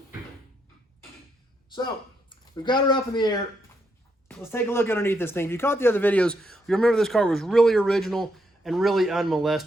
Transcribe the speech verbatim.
So, we've got her up in the air. Let's take a look underneath this thing. If you caught the other videos, you remember this car was really original and really unmolested.